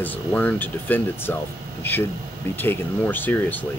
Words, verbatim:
has learned to defend itself and should be taken more seriously.